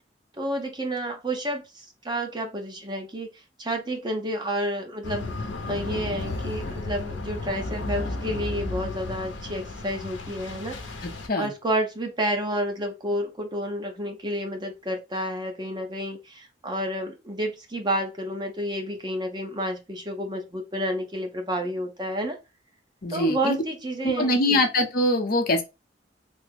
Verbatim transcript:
तो देखिए ना पुशअप्स का क्या पोज़ीशन है कि छाती, कंधे और मतलब अ, ये है कि मतलब जो ट्राइसेप है उसके लिए ये बहुत ज़्यादा अच्छी एक्सरसाइज़ होती है, है ना? अच्छा, और स्क्वाट्स भी पैरों और मतलब कोर को टोन रखने के लिए मदद करता है कहीं न कहीं। और डिप्स की बात करूँ मैं तो ये भी कहीं न कहीं मांसपेशियों को मजबूत बनाने के लिए प्रभावी होता है ना? तो जी, बहुत लेकिन सी चीज़ें जिनको हैं। नहीं जी। आता तो वो कैसे